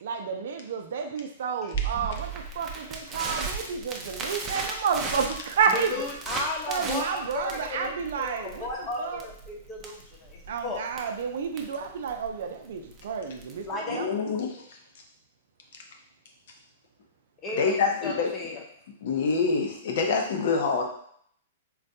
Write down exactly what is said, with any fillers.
Like the niggas, they be so, uh, what the fuck is they called? They be just delete that motherfuckers crazy. I know, my brother, I be like, what the fuck? It's delusional. Oh, God, then when he be doing, I be like, oh yeah, that bitch is crazy. Like they, they got some, yes, they got some good heart.